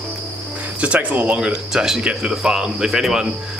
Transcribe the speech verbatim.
Just takes a little longer to, to actually get through the farm. If anyone